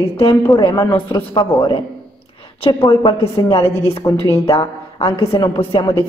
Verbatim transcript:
Il tempo rema a nostro sfavore. C'è poi qualche segnale di discontinuità, anche se non possiamo definire